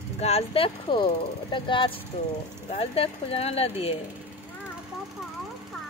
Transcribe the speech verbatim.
গাছ দেখো, ওটা গাছ তো, গাছ দেখো জানালা দিয়ে।